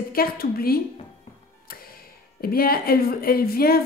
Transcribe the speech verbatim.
Cette carte oubli, eh bien, elle, elle vient